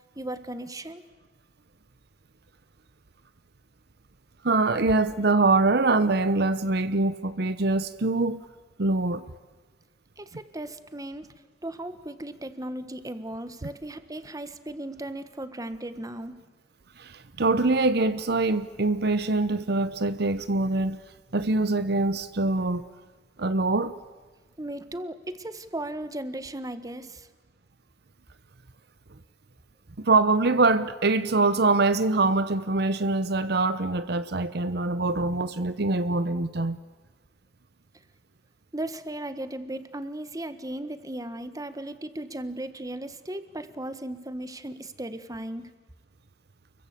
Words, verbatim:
your connection. Uh, yes, the horror and the endless waiting for pages to load. It's a testament to how quickly technology evolves that we ha- take high speed internet for granted now. Totally, I get so im- impatient if a website takes more than a few seconds to uh, load. Me too. It's a spoiled generation, I guess. Probably, but it's also amazing how much information is at our fingertips. I can learn about almost anything I want anytime. That's where I get a bit uneasy again with A I. The ability to generate realistic but false information is terrifying.